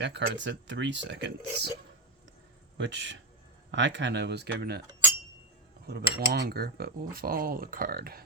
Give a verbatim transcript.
That card said three seconds, which I kind of was giving it a little bit longer, but we'll follow the card.